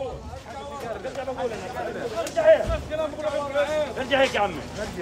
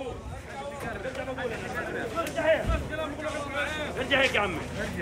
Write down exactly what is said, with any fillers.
ارجع هيك يا عمي.